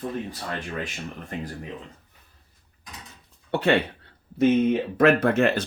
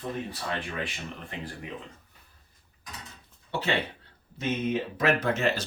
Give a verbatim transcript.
for the entire duration that the thing's in the oven. Okay, the bread baguette is